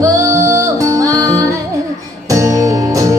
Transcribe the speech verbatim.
(no speech)